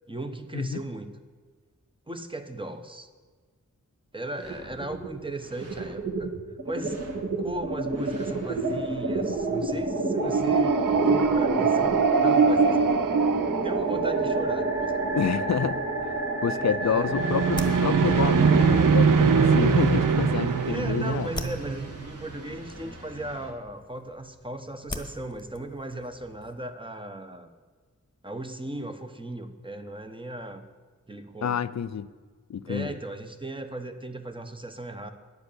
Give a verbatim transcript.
e um que cresceu uhum. muito. Pussycat Dolls. Era, era algo interessante à época, mas como as músicas são vazias, não sei se você tão vazias. Deu uma vontade de chorar depois. Pussycat Dolls, o próprio, o próprio nome. É, não, mas, é, mas em português a gente tem que fazer a, falta, a falsa associação, mas está muito mais relacionada a, a ursinho, a fofinho, é, não é nem a, aquele conto. Ah, entendi. Entendi. É, então, a gente tem a fazer, tende a fazer uma associação errada.